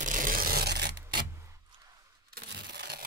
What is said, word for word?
(no speech)